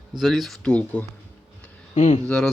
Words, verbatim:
заліз втулку. Mm. Зараз